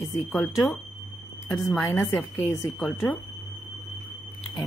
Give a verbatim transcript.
is equal to, that is minus Fk is equal to